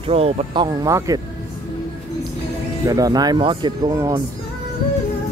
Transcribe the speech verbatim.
Metro Patong Market. Ada night market going on.